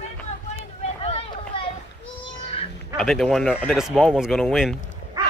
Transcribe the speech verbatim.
I think the one, I think the small one's gonna win.